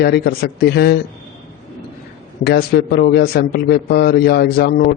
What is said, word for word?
तैयारी कर सकते हैं। गैस पेपर हो गया, सैंपल पेपर या एग्ज़ाम नोट